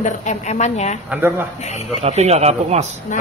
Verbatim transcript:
Under M M-an ya. Under lah. Under. Tapi nggak kapuk mas. Nah.